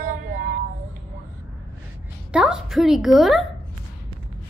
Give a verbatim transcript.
That was pretty good.